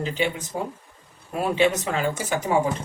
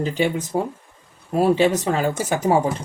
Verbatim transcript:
ரெண்டு table spoon மூணு table spoon அளவுக்கு சத்து மாவு போட்டு